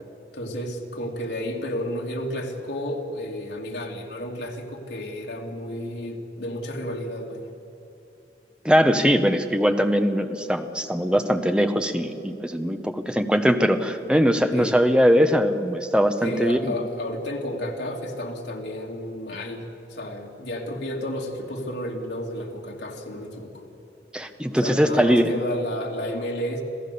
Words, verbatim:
Entonces, como que de ahí, pero no, era un clásico eh, amigable, no era un clásico que era muy de mucha rivalidad, güey. Claro, sí, pero es que igual también está- estamos bastante lejos y, y pues es muy poco que se encuentren, pero eh, no, sa- no Sí, sabía de esa, está sí, bastante a- bien. a- ahorita en CONCACAF estamos también mal. O sea, ya creo que ya todos los equipos fueron eliminados de la CONCACAF, si no me equivoco. Y O sea, entonces está nada más li- queda la, la M L S.